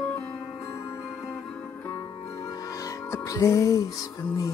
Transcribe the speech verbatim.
a place for me.